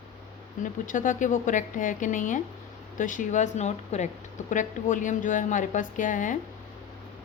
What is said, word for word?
हमने पूछा था कि वो करेक्ट है कि नहीं है, तो शी वाज नॉट करेक्ट। तो करेक्ट वॉल्यूम जो है हमारे पास क्या है,